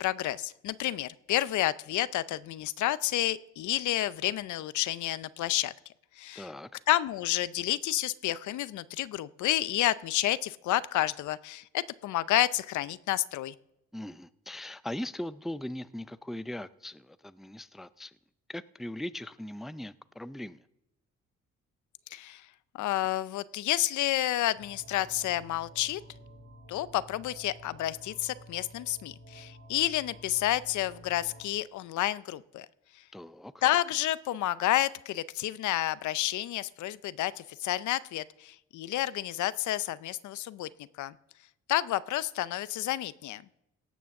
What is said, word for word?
прогресс. Например, первый ответ от администрации или временное улучшение на площадке. К Так. тому же делитесь успехами внутри группы и отмечайте вклад каждого. Это помогает сохранить настрой. Мгм. А если вот долго нет никакой реакции от администрации, как привлечь их внимание к проблеме? А, Вот если администрация молчит, то попробуйте обратиться к местным с м и или написать э, в городские онлайн-группы. Так. Также помогает коллективное обращение с просьбой дать официальный ответ или организация совместного субботника. Так вопрос становится заметнее.